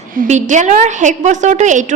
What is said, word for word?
বিদ্যালয়ৰ শেষ বছৰটো এইটো